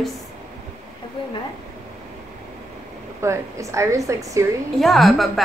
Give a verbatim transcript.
Have we met? But is Iris like Siri? Yeah, but